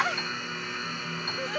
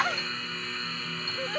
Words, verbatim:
(no speech)